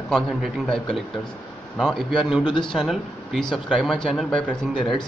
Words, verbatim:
concentrating type collectors. Now if you are new to this channel, please subscribe my channel by pressing the red